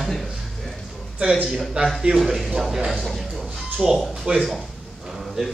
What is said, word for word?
这个几何，来第五个你们讲掉错，为什么？